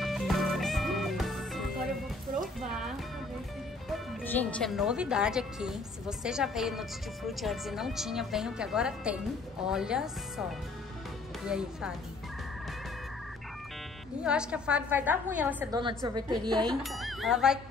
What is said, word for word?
Agora eu vou provar pra ver se ficou bom. Gente, é novidade aqui. Se você já veio no Tutti Frutti antes e não tinha, venham que agora tem. Olha só. E aí, Fábio? E eu acho que a Fábio vai dar ruim ela ser dona de sorveteria, hein? Ela vai